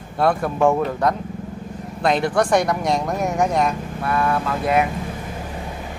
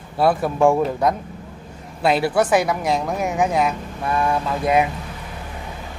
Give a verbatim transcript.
Đó, combo được đánh. Này được có xây năm ngàn nữa nha cả nhà, mà màu vàng.